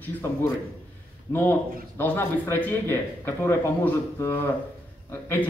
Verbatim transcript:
в чистом городе. Но должна быть стратегия, которая поможет э, этим